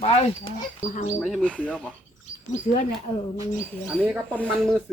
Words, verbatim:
ไปไม่ใช่มือเสือป่ะมือเสือเนี่ยเออมันมือเสืออันนี้ก็ต้นมันมือเสือ